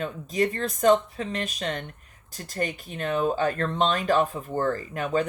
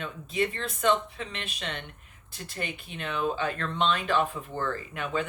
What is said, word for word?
You know, give yourself permission to take, you know, uh, your mind off of worry. Now, whether